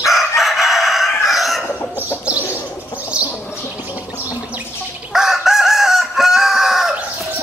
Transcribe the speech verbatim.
(no speech)